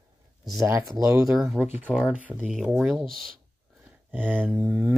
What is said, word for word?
Zach Lowther, rookie card for the Orioles. And